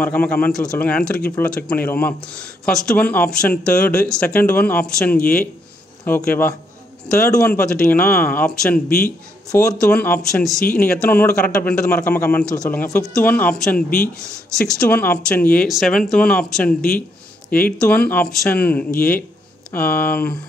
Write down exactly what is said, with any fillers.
மறக்காம கமெண்ட்ஸில் சொல்லுங்கள். ஆன்சர் கீ ஃபுல்லாக check பண்ணிடுவோமா? First one option third, second one option A, ஓகேவா? தேர்ட் ஒன் பார்த்துட்டிங்கன்னா option B, fourth one option C. நீங்கள் எத்தனை ஒன்னோட கரெக்ட் அப்படின்றது மறக்காமல் கமெண்ட்ஸில் சொல்லுங்கள். Fifth one option B, sixth one option A, seventh one option D, eighth one option A,